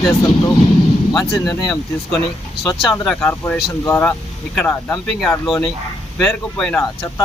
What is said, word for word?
ఉద్దేశంతో మంచి నిర్ణయం తీసుకొని స్వచ్ఛాంధ్ర కార్పొరేషన్ ద్వారా ఇక్కడ డంపింగ్ యార్డ్లోని పేరుకుపోయిన చెత్త